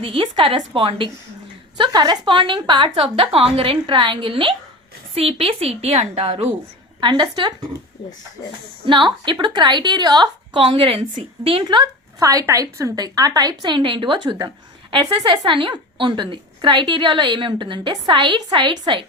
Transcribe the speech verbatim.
is corresponding. So corresponding parts of the congruent triangle ni C P C T antaru. Understood? Yes. Yes. Now, ipudu criteria of congruency. Deentlo five types untayi. Aa types enti vo chuddam. S S S ani untundi. Criteria lo emi untundante side side side.